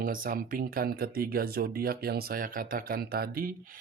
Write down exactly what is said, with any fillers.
mengesampingkan ketiga zodiak yang saya katakan tadi,